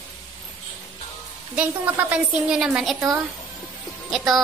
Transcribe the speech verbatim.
Then kung mapapansin nyo naman, ito, ito,